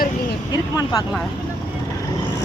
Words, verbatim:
இருக்குமான்னு பார்க்கலாம்.